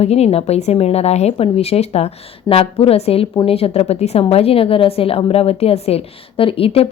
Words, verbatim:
भगिनींना पैसे मिळणार आहे। पण विशेषतः नागपूर असेल, पुणे छत्रपती संभाजीनगर असेल, अमरावती असेल तर इथे